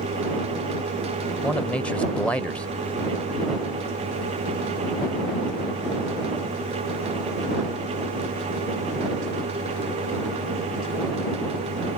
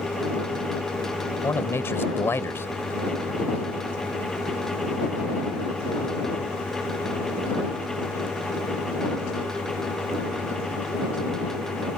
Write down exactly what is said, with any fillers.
One of nature's blighters.